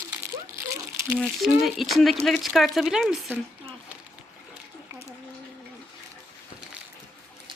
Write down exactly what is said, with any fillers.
Evet, şimdi içindekileri çıkartabilir misin?